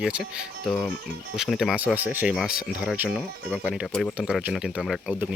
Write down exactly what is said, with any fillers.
গিয়েছে। তো পুষ্করিণীতে মাছও আছে, সেই মাছ ধরার জন্য এবং পানিটা পরিবর্তন করার জন্য কিন্তু আমরা উদ্যোগ